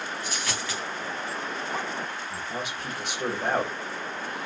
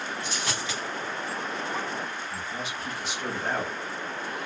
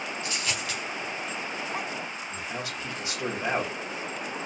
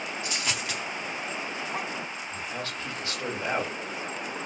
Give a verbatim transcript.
How's people started out?